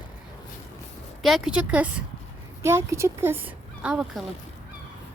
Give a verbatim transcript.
Gel küçük kız. Gel küçük kız. Al bakalım.